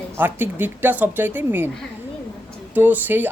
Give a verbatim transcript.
আর্থিক দিকটা সবচাইতে মেন। তো সেই